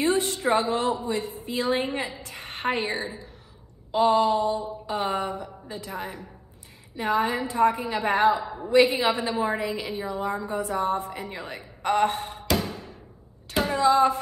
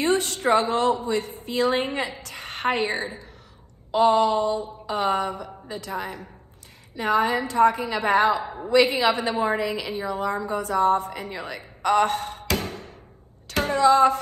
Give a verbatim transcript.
You struggle with feeling tired all of the time. Now I am talking about waking up in the morning and your alarm goes off and you're like, ugh, turn it off.